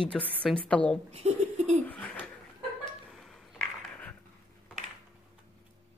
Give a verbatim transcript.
видео со своим столом.